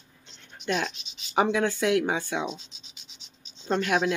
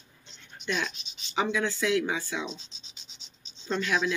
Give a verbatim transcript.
that I'm going to save myself from having that